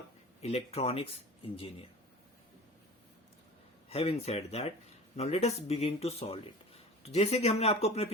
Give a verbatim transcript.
electronics engineer. Having said that, now let us begin to solve it. तो जैसे कि हमने आपको अपने